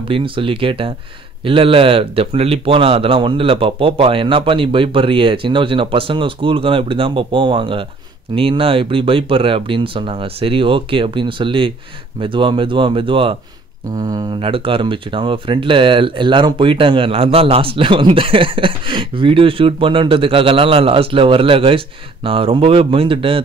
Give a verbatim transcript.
அப்படின்னு சொல்லி கேட்டேன். இல்லை இல்லை டெஃபினெட்லி போகலாம், அதெல்லாம் ஒன்றும் இல்லைப்பா, போப்பா, என்னப்பா நீ பயப்படுறிய, சின்ன சின்ன பசங்க ஸ்கூலுக்கெல்லாம் இப்படி தான்ப்பா போவாங்க, நீ என்ன இப்படி பயப்படுற அப்படின்னு சொன்னாங்க. சரி ஓகே அப்படின்னு சொல்லி மெதுவாக மெதுவாக மெதுவாக நடக்க ஆரம்பிச்சுட்டாங்க. ஃப்ரெண்டில் எல்லாரும் போயிட்டாங்க, நான் தான் லாஸ்ட்டில் வந்தேன். வீடியோ ஷூட் பண்ணுன்றதுக்காகலாம் நான் லாஸ்ட்டில் வரல கைஸ், நான் ரொம்பவே பயந்துட்டேன்.